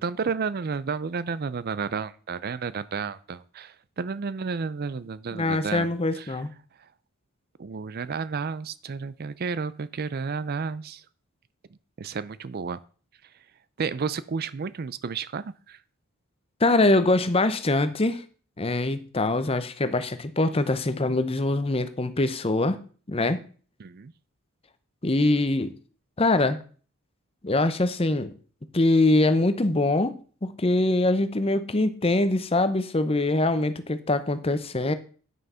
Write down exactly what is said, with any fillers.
Não, essa eu não conheço, não. Essa é muito boa. Tem- Você curte muito música mexicana? Cara, eu gosto bastante, é, e tal, acho que é bastante importante, assim, para meu desenvolvimento como pessoa, né? Uhum. E, cara, eu acho, assim, que é muito bom, porque a gente meio que entende, sabe, sobre realmente o que está acontecendo.